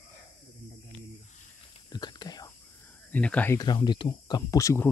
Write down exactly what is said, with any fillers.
Dagan kayo. Ini nakahiground dito. Kampo siguro